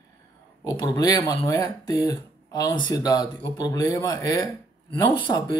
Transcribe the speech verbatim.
O problema não é ter a ansiedade, o problema é não saber